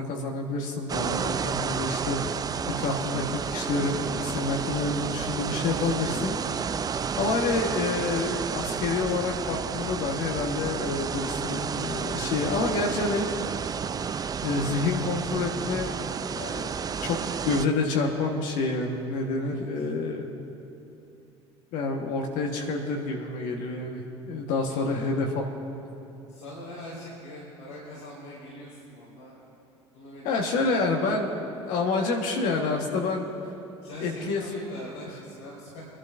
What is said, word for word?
kazanabilirsin. İşte etrafındaki kişilerin isimlerden bir şey yapabilirsin. Ama hani e, askeri olarak baktığımda da hani herhalde e, şey ama gerçi hani e, zihin kontrol etme çok göze de çarpan bir şey yani. Ne denir? E, yani ortaya çıkabilir gibime geliyor yani. Daha sonra hedef alma. Sana birazcık para kazanmaya geliyorsun ondan. Ya şöyle yani ben amacım şu yani aslında ben etliye